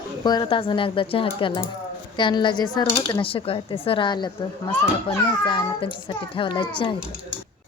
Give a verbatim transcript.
परत अजून एकदा चहा केला. त्यांना जे सर होते ना शिकवाय ते सर आले तर मसाला पण न्यायचा आणि त्यांच्यासाठी ठेवला चहा.